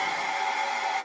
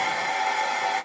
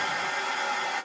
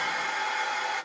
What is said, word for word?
(no speech)